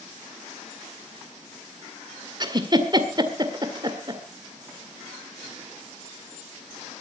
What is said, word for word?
(no speech)